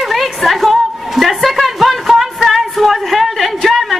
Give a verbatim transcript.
Weeks ago, the second Bonn Conference was held in Germany.